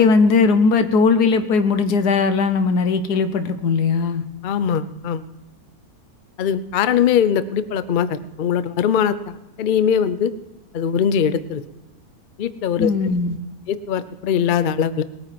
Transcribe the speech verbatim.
வந்து ரொம்ப தோல்வியில போய் முடிஞ்சதெல்லாம் நம்ம நெறைய கேள்விப்பட்டுருக்கோம் இல்லையா? ஆமா, ஆம். அதுக்கு காரணமே இந்த குடிப்பழக்கமா தான் இருக்கு. அவங்களோட வருமானத்த அத்தனையுமே வந்து அது உறிஞ்சு எடுத்துருது. வீட்ல ஒரு சரி ம். பேச்சுவார்த்தை கூட இல்லாத அளவுல.